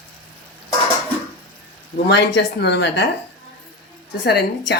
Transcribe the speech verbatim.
గుమాయించేస్తుంది అనమాట. చూసారండి.